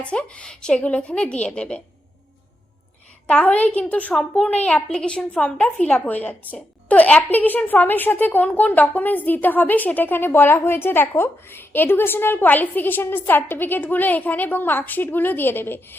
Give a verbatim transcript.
আছে সেগুলো এখানে দিয়ে দেবে। তাহলেই কিন্তু সম্পূর্ণ এই অ্যাপ্লিকেশন ফর্মটা ফিল আপ হয়ে যাচ্ছে। তো অ্যাপ্লিকেশন ফর্মের সাথে কোন কোন ডকুমেন্টস দিতে হবে সেটা এখানে বলা হয়েছে। দেখো, এডুকেশনাল কোয়ালিফিকেশনের সার্টিফিকেটগুলো এখানে এবং মার্কশিটগুলো দিয়ে দেবে।